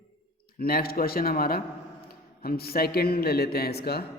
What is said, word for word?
Next question हमारा हम second ले लेते हैं इसका।